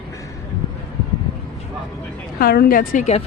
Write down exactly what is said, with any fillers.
হারুন গেছে ক্যাফে